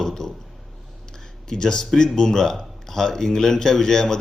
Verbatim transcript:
होतो की जसप्रीत बुमराह हा इंग्लंडच्या विजयामध्ये